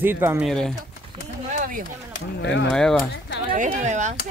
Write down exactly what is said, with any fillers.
Mire, es nueva, viejo. Es nueva. Es nueva.